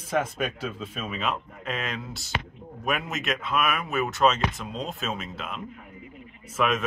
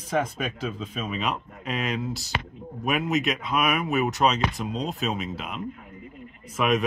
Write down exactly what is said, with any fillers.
aspect of the filming up, and when we get home we will try and get some more filming done so that